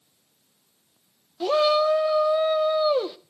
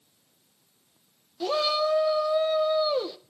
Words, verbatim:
Woo!